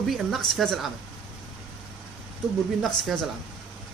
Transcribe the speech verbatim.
بالنقص في هذا العمل، تجبر به النقص في هذا العمل.